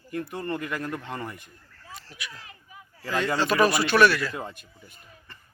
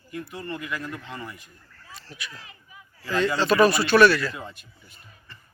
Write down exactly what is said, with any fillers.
কিন্তু নদীটা কিন্তু ভাঙানো হয়েছে। আচ্ছা, এতটা অংশ চলে গেছে আছে ফুটেজটা।